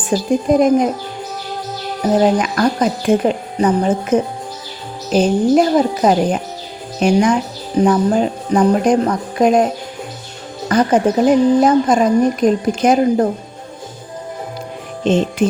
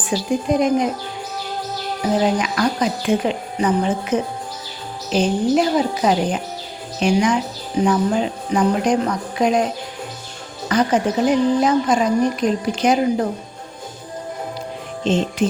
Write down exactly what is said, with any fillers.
വിസ്മൃതിതരങ്ങൾ നിറഞ്ഞ ആ കഥകൾ നമ്മൾക്ക് എല്ലാവർക്കും അറിയാം. എന്നാൽ നമ്മൾ നമ്മുടെ മക്കളെ ആ കഥകളെല്ലാം പറഞ്ഞ് കേൾപ്പിക്കാറുണ്ടോ?